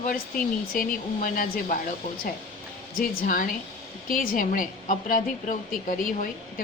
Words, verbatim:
વર્ષથી નીચેની ઉંમરના જે બાળકો છે જે જાણે કે જેમણે અપરાધી પ્રવૃત્તિ કરી હોય